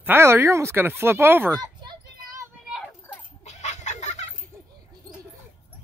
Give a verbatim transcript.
Tyler, you're almost going to flip over.